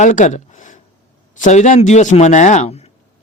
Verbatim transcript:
कर संविधान दिवस मनाया।